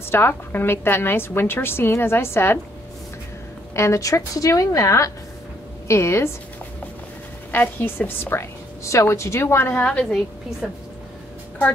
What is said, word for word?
stock. We're going to make that nice winter scene, as I said. And the trick to doing that is adhesive spray. So what you do want to have is a piece of